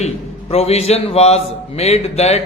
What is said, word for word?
Provision was made that